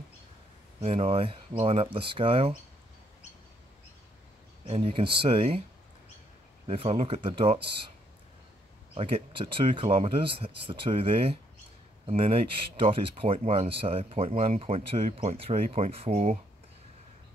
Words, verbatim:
Then I line up the scale, and you can see that if I look at the dots, I get to two kilometres, that's the two there, and then each dot is zero point one, so zero point one, zero point two, zero point three, zero point four,